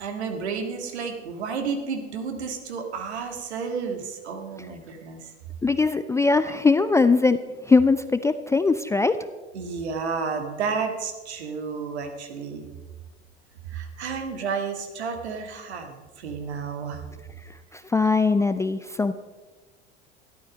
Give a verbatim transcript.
And my brain is like, why did we do this to ourselves? Oh my goodness. Because we are humans and humans forget things, right? Yeah, that's true actually. I'm dry started. I'm free now. Finally. So,